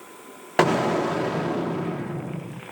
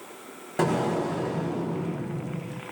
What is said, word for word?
(no speech)